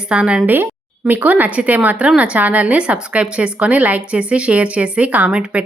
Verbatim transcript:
చేస్తానండి. మీకు నచ్చితే మాత్రం నా ఛానల్ని సబ్స్క్రైబ్ చేసుకొని లైక్ చేసి షేర్ చేసి కామెంట్ పెట్టి